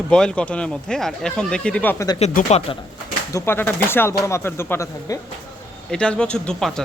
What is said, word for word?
Boil কটনের মধ্যে। আর এখন দেখিয়ে দিব আপনাদেরকে দুপাট্টাটা। দুপাট্টাটা বিশাল বড় মাপের দুপাট্টা থাকবে। এটা আসবে হচ্ছে দুপাট্টা।